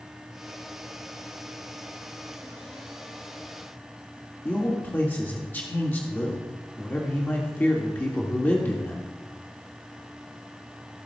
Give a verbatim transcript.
The old places had changed little, whatever he might fear for people who lived in them.